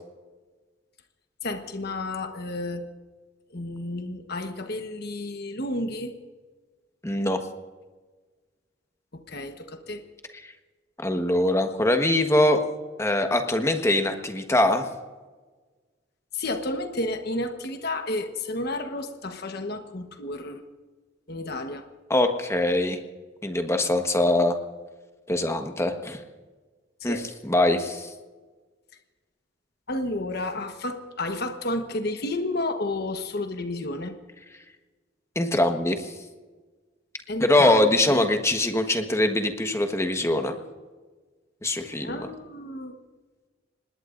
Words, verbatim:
Senti, ma eh, mm, hai i capelli lunghi? No. Ok, tocca a te. Allora, ancora vivo. Eh, attualmente è in attività? Sì, attualmente è in attività e se non erro sta facendo anche un tour in Italia. Ok, quindi è abbastanza pesante. Mm, Sì. vai. Allora, ha fat- hai fatto anche dei film o solo televisione? Entrambi. Però Entrambi. diciamo che ci si concentrerebbe di più sulla televisione che sui film. Ah.